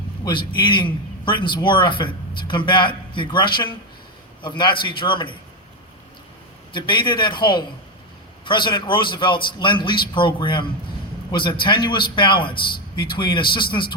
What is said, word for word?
was aiding Britain's war effort to combat the aggression of Nazi Germany. Debated at home, President Roosevelt's Lend-Lease program was a tenuous balance between assistance to